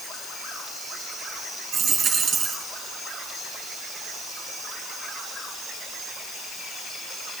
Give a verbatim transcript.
(no speech)